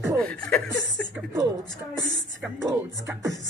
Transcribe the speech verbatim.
Boom.